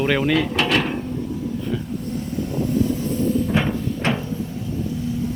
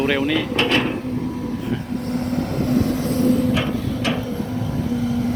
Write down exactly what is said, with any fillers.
เร็วนี่